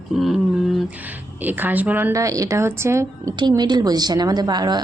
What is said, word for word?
এই খাস বলনটা এটা হচ্ছে ঠিক মিডিল পজিশানে, আমাদের বারো